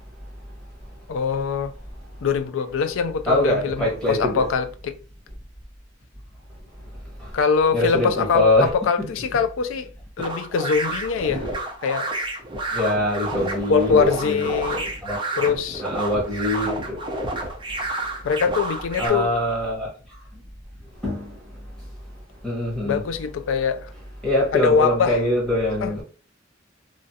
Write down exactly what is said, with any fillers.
Oh, dua ribu dua belas yang aku tahu Tahu yang nggak film Fight Club post itu? apokaliptik. Kalau Yang film Resident post Evil. apokaliptik sih kalau aku sih lebih ke zombinya ya, kayak Ya, zombie. World War Z, terus uh, World War Z gitu. Mereka tuh bikinnya tuh uh, mm-hmm. bagus gitu, kayak iya, ada wabah kayak gitu tuh yang